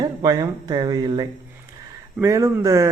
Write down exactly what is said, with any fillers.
பயம் தேவையில்லை. மேலும் இந்த